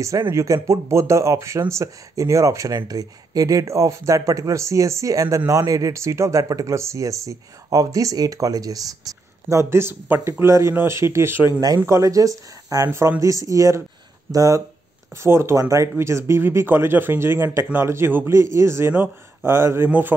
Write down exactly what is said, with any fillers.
right? And you can put both the options in your option entry, aided of that particular C S C and the non-aided seat of that particular C S C of these eight colleges. Now this particular, you know, sheet is showing nine colleges, and from this year, the fourth one, right, which is B V B College of Engineering and Technology, Hubli, is, you know, uh, removed from